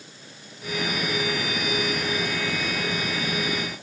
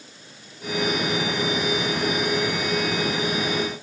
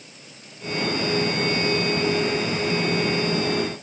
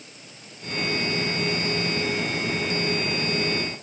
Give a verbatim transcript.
(no speech)